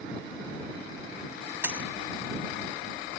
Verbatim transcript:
(no speech)